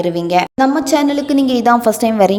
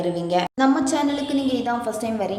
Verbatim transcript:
நம்ம சேனலுக்கு நீங்க இதான் ஃபர்ஸ்ட் டைம் வரீங்க